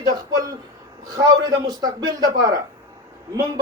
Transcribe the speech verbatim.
د خپل خاورې د مستقبل لپاره موږ